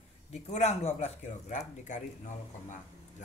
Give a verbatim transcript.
dikurang dua belas kilogram dikali nol koma